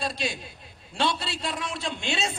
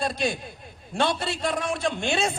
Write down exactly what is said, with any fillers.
करके नौकरी कर रहा हूं, जब मेरे